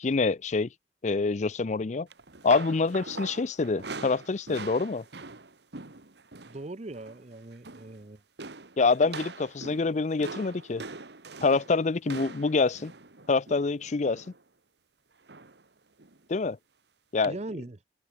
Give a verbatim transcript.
Yine şey e, Jose Mourinho. Abi bunların hepsini şey istedi. Taraftar istedi, doğru mu? Doğru ya yani e, Ya adam gidip kafasına göre birini getirmedi ki. Taraftar dedi ki bu, bu gelsin. Taraftar dedi ki şu gelsin. Değil mi? Yani yani